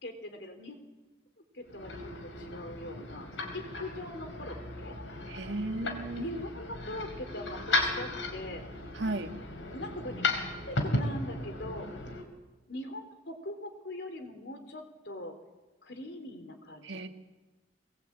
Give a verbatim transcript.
けって言うんだけど、日本プッケとはちょっと違うような、陸上のコロッケ。へー。日本のコロッケとはまた違って、はい。中が日本なんだけど、日本のホクホクよりももうちょっとクリーミーな感じ。